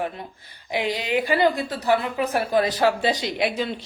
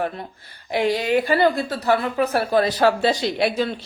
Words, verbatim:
ধর্ম এখানেও কিন্তু ধর্ম প্রচার করে সব দেশেই একজন